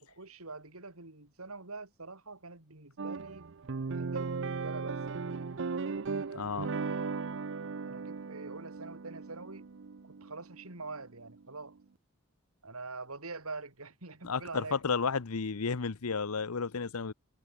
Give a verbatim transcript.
تخش بعد كده في الثانوي بقى الصراحة كانت بالنسبة لي بهدلة بالنسبة لي بس. اه. أنا جيت في أولى ثانوي تانية ثانوي كنت خلاص هشيل مواد يعني خلاص. أنا بضيع بقى يا رجالة قفلوا اكتر عليا فتره كده. الواحد بي... بيهمل فيها والله، اولى وثانيه ثانوي.